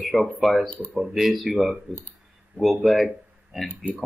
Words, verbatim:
Shopify. So for this you have to go back and click